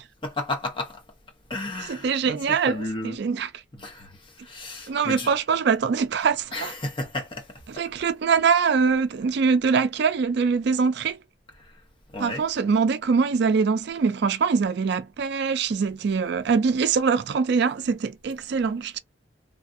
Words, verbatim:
C'était génial, c'était génial. Non, mais, mais franchement, je m'attendais pas à ça. Avec l'autre nana euh, du, de l'accueil, de, des entrées. Parfois, on Ouais. se demandait comment ils allaient danser, mais franchement, ils avaient la pêche, ils étaient euh, habillés sur leur trente et un, c'était excellent.